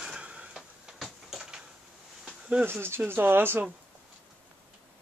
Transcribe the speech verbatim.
This is just awesome.